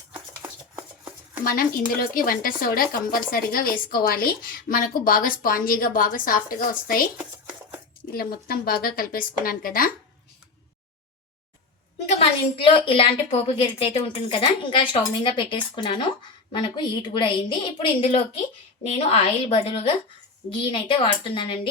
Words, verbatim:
మనం ఇందులోకి వంట సోడా కంపల్సరీగా వేసుకోవాలి. మనకు బాగా స్పాంజీగా బాగా సాఫ్ట్గా వస్తాయి. ఇలా మొత్తం బాగా కలిపేసుకున్నాను కదా. ఇంకా మన ఇంట్లో ఇలాంటి పోపు గిరిట అయితే ఉంటుంది కదా, ఇంకా స్టవ్ మీద పెట్టేసుకున్నాను. మనకు హీట్ కూడా అయింది. ఇప్పుడు ఇందులోకి నేను ఆయిల్ బదులుగా గీనైతే వాడుతున్నానండి.